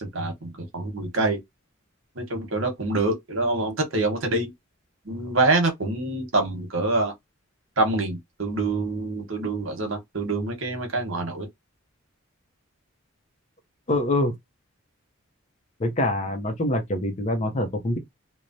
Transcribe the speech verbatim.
Thực ra cũng cỡ khoảng mười cây. Nói chung chỗ đó cũng được, chỗ đó ông, ông thích thì ông có thể đi. Vé nó cũng tầm cỡ ờ, trăm nghìn, tương đương tương đương gọi sao ta, tương đương mấy cái mấy cái ngoài Hà Nội ấy. Ừ, ừ, với cả nói chung là kiểu gì thực ra nói thật là tôi không thích